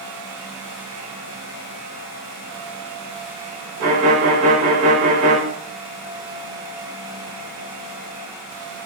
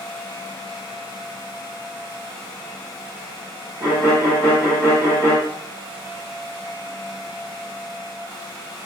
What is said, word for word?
(no speech)